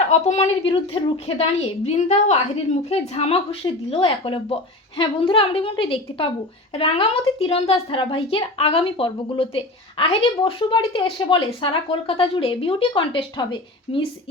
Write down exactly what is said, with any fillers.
অপমানের বিরুদ্ধে রুখে দাঁড়িয়ে বৃন্দা ও আহিরের মুখে ঝামা ঘষে দিল একলব্য। হ্যাঁ বন্ধুরা, আমরা এমনটাই দেখতে পাবো রাঙামতি তীরন্দাজ ধারাবাহিকের আগামী পর্বগুলোতে। আহিরি বসু বাড়িতে এসে বলে সারা কলকাতা জুড়ে বিউটি কন্টেস্ট হবে, মিস